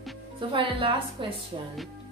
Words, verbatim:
So for the last question,